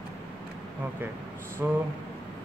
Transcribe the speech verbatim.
Okay, so